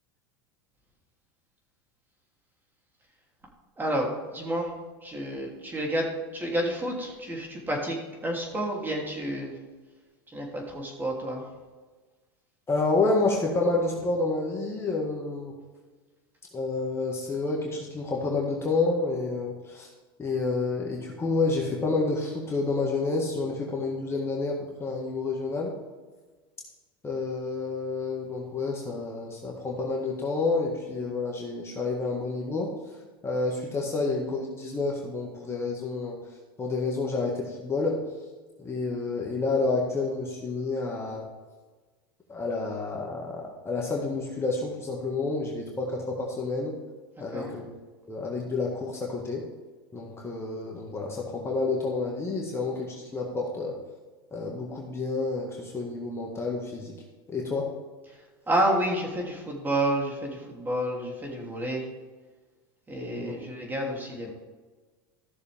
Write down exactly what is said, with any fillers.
Alors, dis-moi, je- tu regardes, tu regardes du foot? Tu, tu pratiques un sport ou bien tu, tu n'es pas trop sport, toi? Alors ouais, moi je fais pas mal de sport dans ma vie. euh, euh, c'est vrai quelque chose qui me prend pas mal de temps. Et, euh, et, euh, et du coup, ouais, j'ai fait pas mal de foot dans ma jeunesse. J'en ai fait pendant une douzaine d'années à peu près à un niveau régional. Euh, donc ouais, ça, ça prend pas mal de temps. Et puis euh, voilà, j'ai, je suis arrivé à un bon niveau. Euh, suite à ça, il y a eu le covid dix-neuf. Donc pour des raisons, pour des raisons, j'ai arrêté le football. Et, euh, et là, à l'heure actuelle, je me suis mis à à la, à la salle de musculation tout simplement, où j'y vais trois quatre fois par semaine avec, D'accord. euh, avec de la course à côté. Donc, euh, donc voilà, ça prend pas mal de temps dans ma vie et c'est vraiment quelque chose qui m'apporte euh, euh, beaucoup de bien, euh, que ce soit au niveau mental ou physique. Et toi? Ah oui, je fais du football, je fais du football, je fais du volley et je regarde aussi les